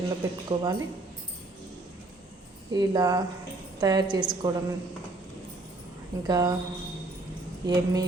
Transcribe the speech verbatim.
ఇలా పెట్టుకోవాలి. ఇలా తయారు చేసుకోవడం ఇంకా ఎమ్మి